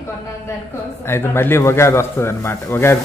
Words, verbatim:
అయితే మళ్ళీ ఉగాది వస్తుంది అనమాట. ఉగాది